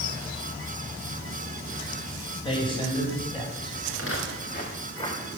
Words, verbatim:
They extended the steps.